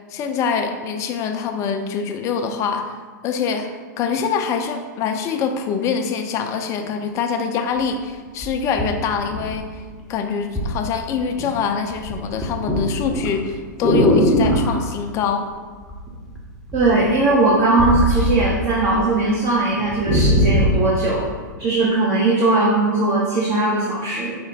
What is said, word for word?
现在年轻人他们九九六的话，而且感觉现在还是蛮是一个普遍的现象，而且感觉大家的压力是越来越大了，因为感觉好像抑郁症啊那些什么的，他们的数据都有一直在创新高。对，因为我刚刚其实也在脑子里面算了一下这个时间有多久，就是可能一周要工作七十二个小时。